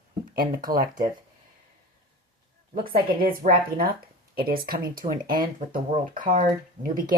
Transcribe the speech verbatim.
in the collective. Looks like it is wrapping up. It is coming to an end with the World card. New beginning.